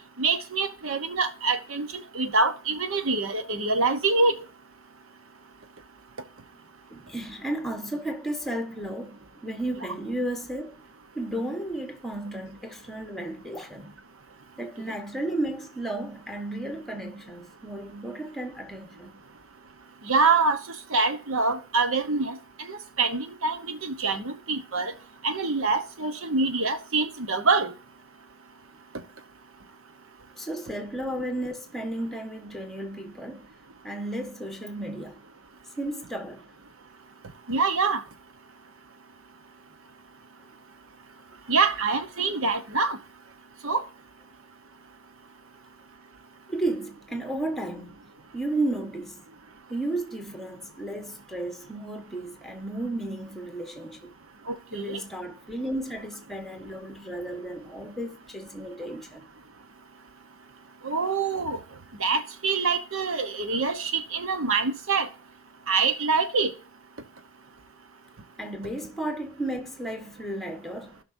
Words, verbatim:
makes me craving the attention without even real, realizing it. And also practice self love. When you value yourself, you don't need constant external validation. That naturally makes love and real connections more important than attention. Yeah, so self love, awareness, and spending time with the genuine people and less social media seems double. So, self love awareness, spending time with genuine people, and less social media seems double. Yeah, yeah, yeah, I am saying that now. So, It is, and over time, you will notice a huge difference less stress, more peace, and more meaningful relationship. You will okay, start feeling satisfied and loved rather than always chasing attention. oh, that's feel like a real shift in the mindset. I'd like it. And the best part, it makes life lighter.